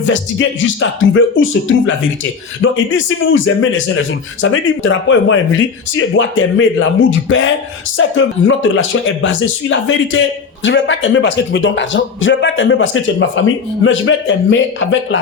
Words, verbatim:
investiguer jusqu'à trouver où se trouve la vérité. Donc il dit, si vous vous aimez les uns les autres, ça veut dire, Drapeau et moi, Emily, si je dois t'aimer de l'amour du Père, c'est que notre relation est basée sur la vérité. Je ne vais pas t'aimer parce que tu me donnes l'argent. Je ne vais pas t'aimer parce que tu es de ma famille, mais je vais t'aimer avec la